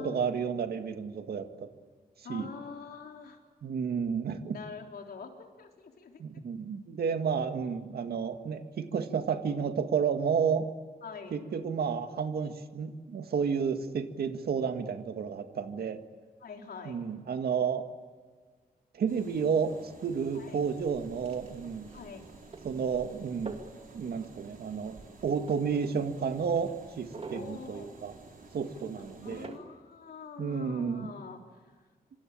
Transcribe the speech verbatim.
ことがあるようなレベルのとこやったし、あうん、あ、なるほど。でまあ、うん、あのね、引っ越した先のところもはい。結局まあ半分しそういう設定相談みたいなところがあったんで、はいはうい。ん、あのテレビを作るはい。工場の、うん、はい。その、うん、なんですかね、あのオートメーション化のシステムというかソフトなので、うん、ああ。